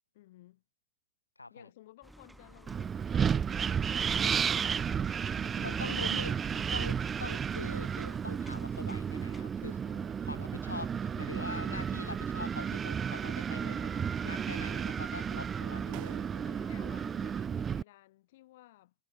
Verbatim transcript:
อือฮึอย่างครับผมสมมุติบางคนจะลงเล่นกีฬาอย่างเงี้ยค่ะเขาก็จะมีแบบว่าเอ่อเขาเรียกว่าอะไรอะเอ่อชุดชุดอื่นที่เขาแบบว่าเอ่อใช้ในการออกกำลังกายอย่างเช่นเอ่อเขาเรียกอะไรอะ เป็นการที่ว่า